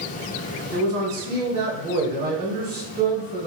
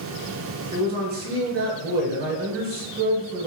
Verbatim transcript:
It was on seeing that boy that I understood for the